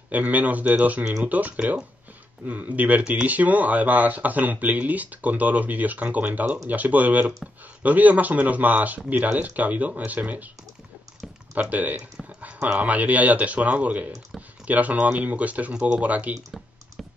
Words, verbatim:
en menos de dos minutos, creo. Divertidísimo. Además hacen un playlist con todos los vídeos que han comentado. Y así puedes ver los vídeos más o menos más virales que ha habido ese mes. Aparte de... Bueno, la mayoría ya te suena porque quieras o no, a mínimo que estés un poco por aquí.